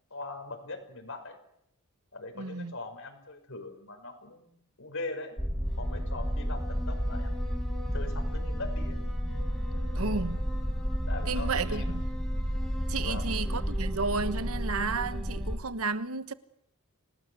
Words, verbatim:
to bậc nhất miền Bắc ấy. Ở đấy có ừ. những cái trò mà em chơi thử mà nó cũng cũng ghê đấy. Có mấy trò phi long thần tốc là em chơi xong cứ như ngất đi ấy. Ừ. Kinh vậy kinh. Chị thì có tuổi rồi cho nên là chị cũng không dám chấp